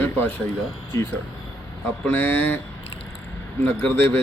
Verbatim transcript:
ਪਾਤਸ਼ਾਹੀ ਦਾ ਜੀ ਸਰ ਆਪਣੇ ਨਗਰ ਦੇ